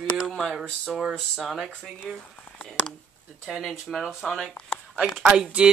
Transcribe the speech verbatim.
review my Restore Sonic figure and the ten inch Metal Sonic. I, I did